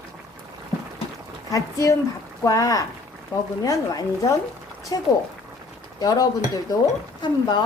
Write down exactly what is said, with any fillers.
갓 지은 밥과 먹으면 완전 최고. 여러분들도 한번